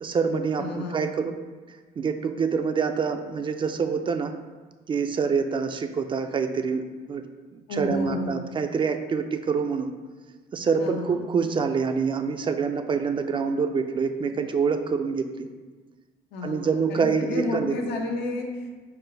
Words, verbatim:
Sir म्हणे, हं, "आपण काय हं. करू, गेट टुगेदरमध्ये आता म्हणजे जसं होतं ना, की सर येतात, शिकवतात, काहीतरी अ, हं, छड्या हं, हं. मारतात, काहीतरी ॲक्टिव्हिटी करू म्हणून." तर सर हं, पण खूप हं. खुश झाले आणि आम्ही सगळ्यांना पहिल्यांदा ग्राउंडवर भेटलो, एकमेकांची ओळख करून घेतली आणि हां, जणू आणि काही सगळे एखादे मोठे झालेले